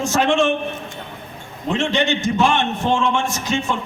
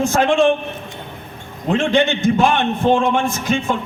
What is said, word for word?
Simon, we know there is demand for Roman script for